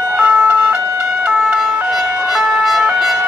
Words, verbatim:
(no speech)